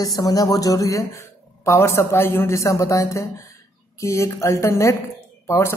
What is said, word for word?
समझना बहुत जरूरी है। पावर सप्लाई यूनिट जैसे हम बताए थे कि एक अल्टरनेट पावर